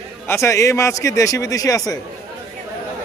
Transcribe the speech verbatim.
আচ্ছা, এই মাছ কি দেশি বিদেশি আছে?